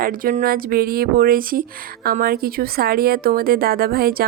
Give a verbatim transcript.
তার জন্য আজ বেরিয়ে পড়েছি। আমার কিছু শাড়ি আর তোমাদের দাদাভাইয়ের